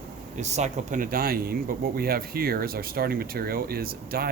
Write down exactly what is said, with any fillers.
is cyclopentadiene, but what we have here as our starting material is di